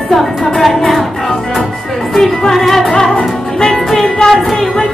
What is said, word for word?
Something's up right now. Steve, find out why. He makes me gotta say, wake